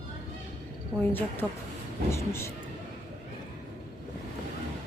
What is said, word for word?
Oyuncak top düşmüş.